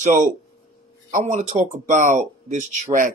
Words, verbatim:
So I want to talk about this track